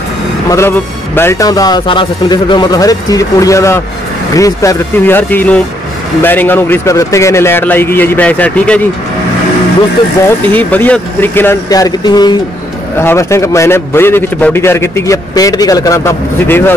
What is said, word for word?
मतलब बैल्टां दा सारा सिस्टम देख सकते हो, मतलब हर एक चीज़ पुड़ियां दा ग्रीस पैप दी हुई, हर चीज़ नूं बैरिंगां नूं ग्रीस पैप दिते गए ने, लाइट लाई गई है जी बैक साइड। ठीक है जी दोस्तों, बहुत ही वधिया तरीके नाल तैयार की हुई हार्वेस्टिंग कंबाइन है, वधिया दे विच बॉडी तैयार की गई है। पेट की गल करां तां तुसीं देख